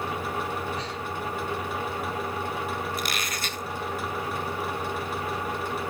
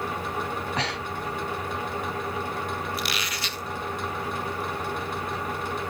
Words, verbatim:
(no speech)